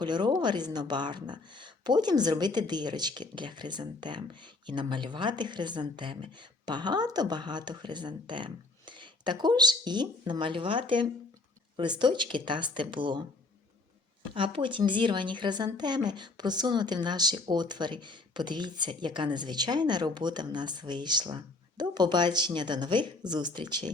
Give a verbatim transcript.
кольорова, різнобарвна. Потім зробити дирочки для хризантем і намалювати хризантеми. Багато-багато хризантем. Також і намалювати листочки та стебло. А потім зірвані хризантеми просунути в наші отвори. Подивіться, яка незвичайна робота в нас вийшла. До побачення, до нових зустрічей!